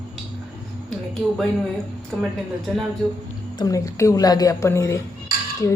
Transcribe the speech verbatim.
અને કેવું બન્યું એ કમેન્ટની અંદર જણાવજો. તમને કેવું લાગે આ પનીર એ.